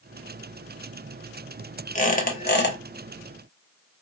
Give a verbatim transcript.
(no speech)